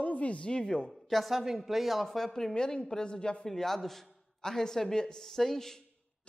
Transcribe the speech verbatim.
tão visível que a Seven Play ela foi a primeira empresa de afiliados a receber seis